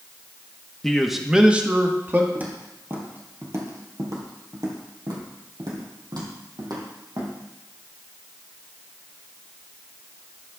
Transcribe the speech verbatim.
He is minister,